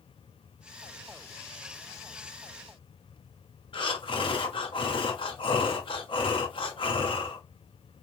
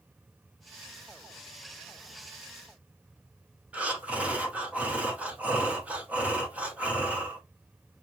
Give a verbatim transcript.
(no speech)